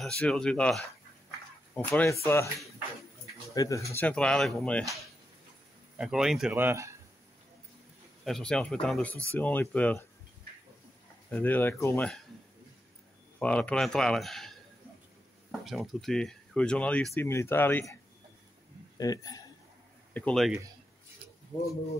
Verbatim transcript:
Si oggi la conferenza rete centrale come ancora integra. Adesso stiamo aspettando istruzioni per vedere come fare per entrare. Siamo tutti con i giornalisti, militari e, e colleghi.